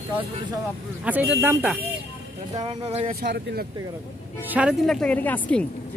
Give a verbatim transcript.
কাগজপত্র সব আপলোড। আচ্ছা এটার দামটা? এটার দাম আমরা ভাইয়া সাড়ে তিন লাখ টাকা রাখবো। সাড়ে তিন লাখ টাকা, এটা কি আস্কিং?